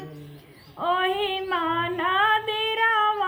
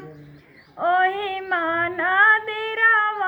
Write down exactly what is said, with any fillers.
ओही माना